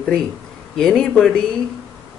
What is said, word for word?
three. Anybody